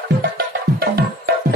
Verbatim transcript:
(no speech)